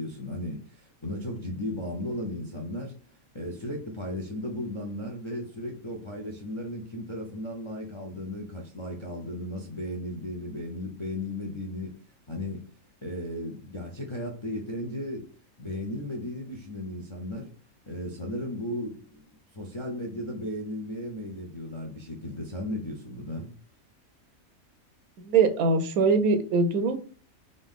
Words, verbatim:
diyorsun. Hani buna çok ciddi bağımlı olan insanlar, e, sürekli paylaşımda bulunanlar ve sürekli o paylaşımlarının kim tarafından like aldığını, kaç like aldığını, nasıl beğenildiğini, beğenilip beğenilmediğini, hani e, gerçek hayatta yeterince beğenilmediğini düşünen insanlar e, sanırım bu sosyal medyada beğenilmeye meylediyorlar bir şekilde. Sen ne diyorsun buna? Ve şöyle bir durum